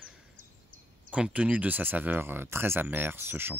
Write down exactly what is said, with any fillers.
Compte tenu de sa saveur très amère, ce shampoing